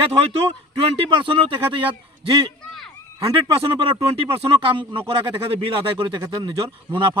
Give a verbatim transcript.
ইয়াত হয়তো টুৱেণ্টি পাৰ্চেণ্টৰ তেখেতে ইয়াত যি হাণ্ড্ৰেড পাৰ্চেণ্টৰ পৰা টুৱেণ্টি পাৰ্চেণ্টৰ কাম নকৰাকৈ তেখেতে বিল আদায় কৰি তেখেতে নিজৰ মুনাফা